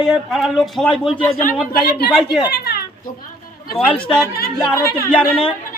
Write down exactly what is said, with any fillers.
পাড়ার লোক সবাই বলছে যে মদ গাইয়ে ঢুকাইছে রয়্যাল স্ট্যাগ আর হচ্ছে বিয়ার এনে